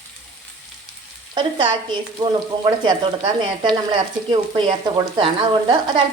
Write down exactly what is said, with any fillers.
ഒരു കാൽ ടീസ്പൂൺ ഉപ്പും കൂടെ ചേർത്ത് കൊടുക്കാം. നേരത്തെ നമ്മൾ ഇറച്ചിക്ക് ഉപ്പ് ചേർത്ത് കൊടുത്തതാണ്, അതുകൊണ്ട് ഒരല്പം